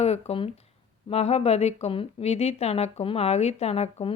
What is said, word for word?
மகபதிக்கும் விதி தனக்கும் அகி தனக்கும்